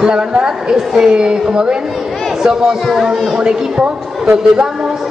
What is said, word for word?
La verdad es que, como ven, somos un, un equipo donde vamos